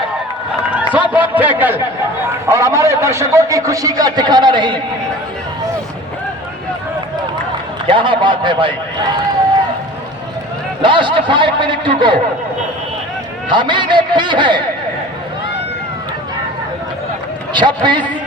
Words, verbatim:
Super tackle और हमारे दर्शकों की खुशी का ठिकाना नहीं। क्या बात है भाई। Last five minute to go. हमी ने पी है छब्बीस